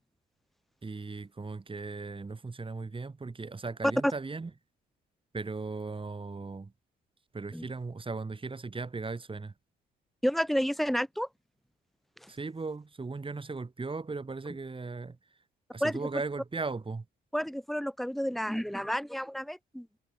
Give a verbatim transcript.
y como que no funciona muy bien porque, o sea, Puede calienta pas- bien, pero, pero gira, mu- o sea, cuando gira se queda pegado y suena. ¿Y onda que le en alto? Sí, pues, según yo no se golpeó, pero parece que se Acuérdate que tuvo que fue, haber golpeado, pues. acuérdate que fueron los cabritos de la, de la Vania una vez.